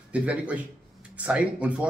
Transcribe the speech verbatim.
Das werde ich euch zeigen und vor